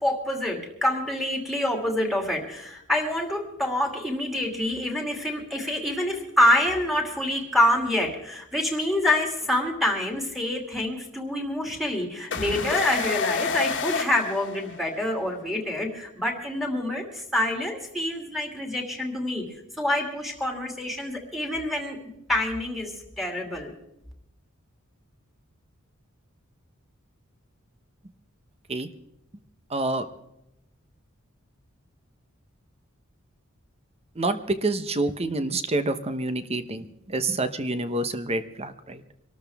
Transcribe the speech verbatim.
opposite, completely opposite of it. I want to talk immediately, even if if even if I am not fully calm yet, which means I sometimes say things too emotionally. Later, I realize I could have worked it better or waited, but in the moment, silence feels like rejection to me. So I push conversations even when timing is terrible. Okay. Uh, Not because joking instead of communicating is such a universal red flag, right?